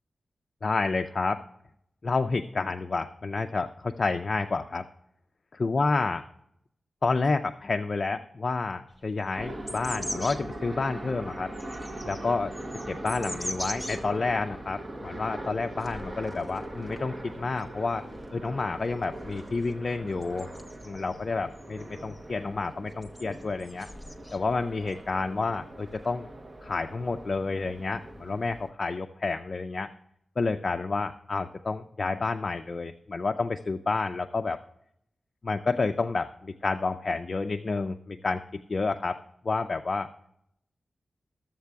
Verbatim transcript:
ได้เลยครับเล่าเหตุการณ์ดีกว่ามันน่าจะเข้าใจง่ายกว่าครับคือว่าตอนแรกอะแพลนไว้แล้วว่าจะย้ายบ้านเหมือนว่าจะไปซื้อบ้านเพิ่มอะครับแล้วก็จะเก็บบ้านหลังนี้ไว้ในตอนแรกนะครับเหมือนว่าตอนแรกบ้านมันก็เลยแบบว่าอืมไม่ต้องคิดมากเพราะว่าเออน้องหมาก็ยังแบบมีที่วิ่งเล่นอยู่อืมเราก็ได้แบบไม่ไม่ต้องเครียดน้องหมาก็ไม่ต้องเครียดด้วยอะไรเงี้ยแต่ว่ามันมีเหตุการณ์ว่าเออจะต้องขายทั้งหมดเลยอะไรเงี้ยเหมือนว่าแม่เขาขายยกแผงเลยอะไรเงี้ย ก็เลยกลายเป็นว่าอ้าวจะต้องย้ายบ้านใหม่เลยเหมือนว่าต้องไปซื้อบ้านแล้วก็แบบมันก็เลยต้องแบบมีการวางแผนเยอะนิดหนึ่งมีการคิดเยอะอะครับว่าแบบว่า